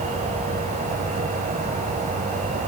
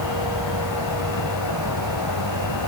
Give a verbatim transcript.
(no speech)